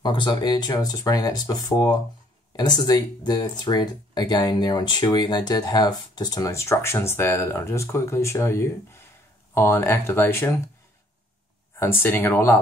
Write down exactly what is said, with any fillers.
Microsoft Edge. I was just running that just before. And this is the, the thread again there on Chewy. And they did have just some instructions there that I'll just quickly show you on activation and setting it all up.